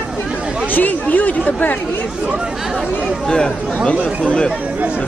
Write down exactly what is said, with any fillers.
Чи їх б'ють беркути? Це далеко легко.